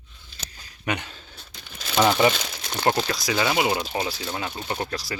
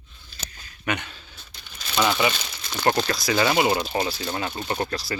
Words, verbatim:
Mana mana qilib upakopga qilsanglar ham bo'laveradi, xohlasanglar. Mana qilib upakopga qilsanglar